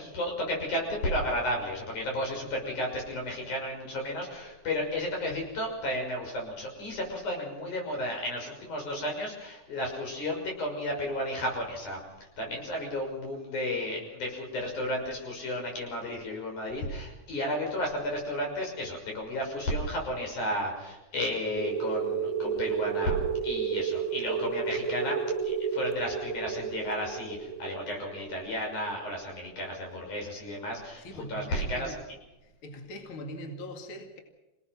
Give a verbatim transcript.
su toque picante, pero agradable. O sea, porque yo tampoco soy súper picante estilo mexicano, ni mucho menos, pero ese toquecito también me gusta mucho. Y se han puesto también muy de moda en los últimos dos años la fusión de comida peruana y japonesa. También ha habido un boom de, de, de restaurantes fusión aquí en Madrid, yo vivo en Madrid, y han abierto bastantes restaurantes, eso, de comida fusión japonesa eh, con, con peruana y eso. Y luego comida mexicana, fueron de las primeras en llegar así, al igual que la comida italiana o las americanas de hamburguesas y demás, Sí, junto a porque las es que, mexicanas. es que ustedes como tienen todo cerca